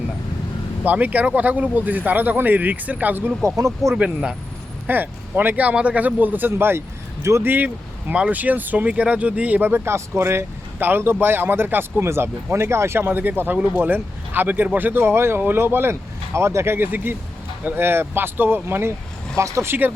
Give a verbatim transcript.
না। তো আমি কেন কথাগুলো বলতেছি, তারা যখন এই রিস্কের কাজগুলো কখনো করবেন না। হ্যাঁ, অনেকে আমাদের কাছে বলতেছেন ভাই যদি মালয়েশিয়ান শ্রমিকেরা যদি এভাবে কাজ করে তাহলে তো ভাই আমাদের কাজ কমে যাবে। অনেকে আসে আমাদেরকে কথাগুলো বলেন, আবেগের বসে তো হয় হলেও বলেন, আবার দেখা গেছে কি বাস্তব মানে বাস্তব স্বীকার